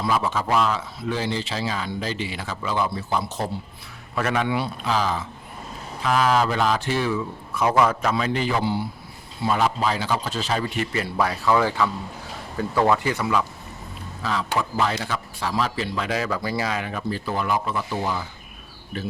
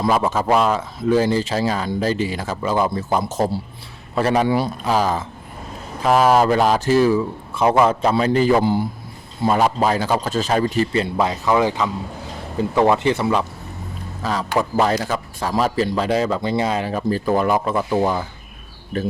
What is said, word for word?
ยอมรับอะครับว่าเลื่อยนี้ใช้งานได้ดีนะครับแล้วก็มีความคมเพราะฉะนั้นอ่าถ้าเวลาที่เขาก็จะไม่นิยมมารับใบนะครับเขาจะใช้วิธีเปลี่ยนใบเขาเลยทำเป็นตัวที่สำหรับอ่าปลดใบนะครับสามารถเปลี่ยนใบได้แบบง่ายๆนะครับมีตัวล็อกแล้วก็ตัวดึง